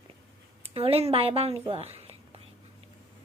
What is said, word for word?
เราเล่นใบบ้างดีกว่า